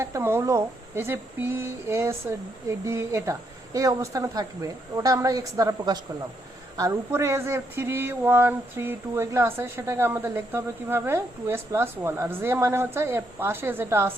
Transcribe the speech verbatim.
একটা মৌল এই যে পি এস ডি এটা এই অবস্থানে থাকবে, ওটা আমরা এক্স দ্বারা প্রকাশ করলাম। আর উপরে যে থ্রি ওয়ান থ্রি টু এগুলো আছে সেটাকে আমাদের লিখতে হবে কিভাবে, টু এস প্লাস ওয়ান। আর যে মানে হচ্ছে এর পাশে যেটা আছে